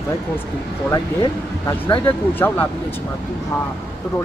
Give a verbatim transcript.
ဘယ်ကော့စ်ကိုခေါ်လိုက်တယ်ဒါ United ကိုရောက်လာပြီးတဲ့အချိန်မှာသူဟာတော်တော်